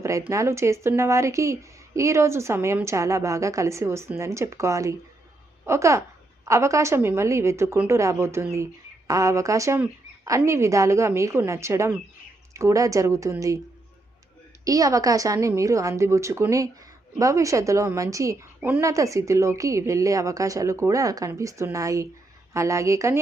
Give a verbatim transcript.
ప్రయత్నాలు చేస్తున్న వారికి ఈరోజు సమయం చాలా బాగా కలిసి వస్తుందని చెప్పుకోవాలి. ఒక అవకాశం మిమ్మల్ని వెతుక్కుంటూ రాబోతుంది. ఆ అవకాశం అన్ని విధాలుగా మీకు నచ్చడం కూడా జరుగుతుంది. ఈ అవకాశాన్ని మీరు అందిపుచ్చుకుని భవిష్యత్తులో మంచి ఉన్నత స్థితిలోకి వెళ్ళే అవకాశాలు కూడా కనిపిస్తున్నాయి. అలాగే కన్యా